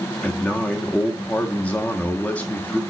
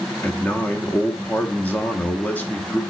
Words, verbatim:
And nine, old Parvenzano lets me through.